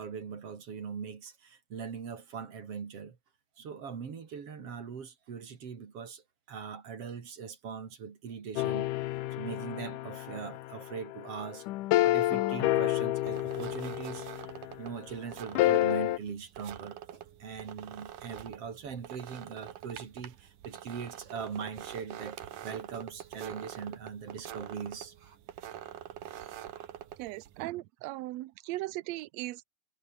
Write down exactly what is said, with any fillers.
solving, but also you know makes learning a fun adventure. So uh, many children uh, lose curiosity because uh, adults respond with irritation, so making them af- uh, afraid to ask. But if we treat questions as opportunities, you know children will grow mentally stronger. And and we also encouraging uh, curiosity, which creates a mindset that welcomes challenges and uh, the discoveries. Yes, and um, curiosity is